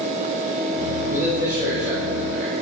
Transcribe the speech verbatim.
Within the church, actually.